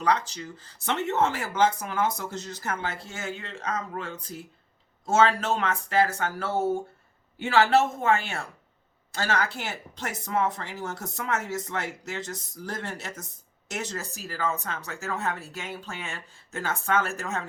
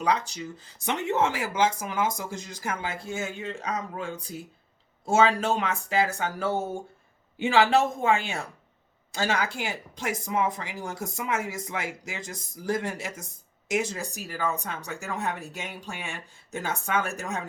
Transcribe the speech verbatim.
blocked you. Some of you all may have blocked someone also because you're just kind of like, yeah, you're I'm royalty. Or I know my status. I know, you know, I know who I am. And I can't play small for anyone because somebody is like, they're just living at the edge of their seat at all times. Like they don't have any game plan. They're not solid. They don't have any